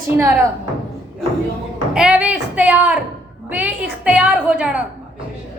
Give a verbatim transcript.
नारा एवे इख्तियार बे इख्तियार हो जाना